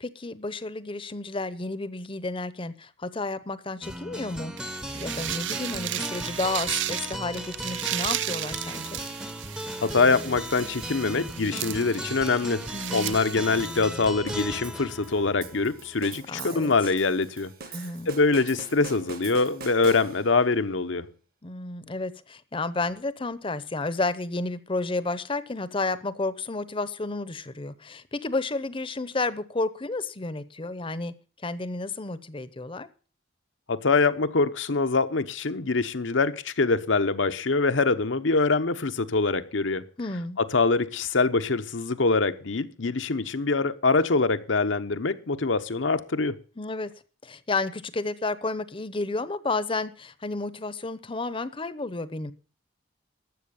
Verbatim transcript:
Peki, başarılı girişimciler yeni bir bilgiyi denerken hata yapmaktan çekinmiyor mu? Ya da ne bileyim, hani, bu süreci daha az stresli hâle getirmek için ne yapıyorlar sence? Hata yapmaktan çekinmemek girişimciler için önemli. Hı hı. Onlar genellikle hataları gelişim fırsatı olarak görüp süreci küçük A, adımlarla evet. ilerletiyor. Hı hı. E böylece stres azalıyor ve öğrenme daha verimli oluyor. Hımm, evet. Ya, bende de tam tersi. Yani, özellikle yeni bir projeye başlarken hata yapma korkusu motivasyonumu düşürüyor. Peki, başarılı girişimciler bu korkuyu nasıl yönetiyor? Yani, kendilerini nasıl motive ediyorlar? Hata yapma korkusunu azaltmak için girişimciler küçük hedeflerle başlıyor ve her adımı bir öğrenme fırsatı olarak görüyor. Hımm. Hataları kişisel başarısızlık olarak değil, gelişim için bir ara- araç olarak değerlendirmek motivasyonu arttırıyor. Evet. Yani, küçük hedefler koymak iyi geliyor ama bazen, hani, motivasyonum tamamen kayboluyor benim.